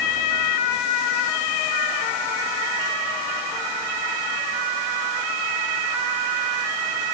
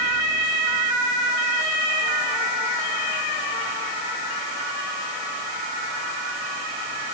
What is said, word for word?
(no speech)